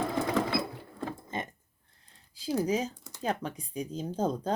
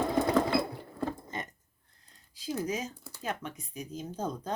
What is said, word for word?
Evet. Şimdi yapmak istediğim dalı da